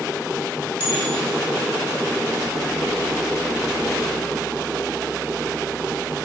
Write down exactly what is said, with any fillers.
(no speech)